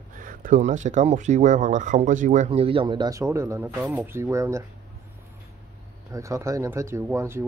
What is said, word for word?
Thường nó sẽ có một G-Well hoặc là không có G-Well, như cái dòng này đa số đều là nó có một G-Well nha. Hơi khó thấy nên thấy chữ one G-Well.